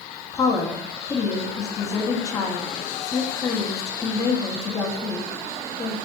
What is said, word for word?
Paula, piteous, is a deserted child, sent couriers to convey her to Delphine, where